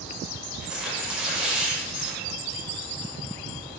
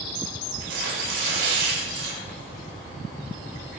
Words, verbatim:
(no speech)